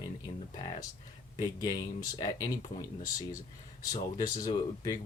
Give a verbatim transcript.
in, in the past, big games at any point in the season. So this is a big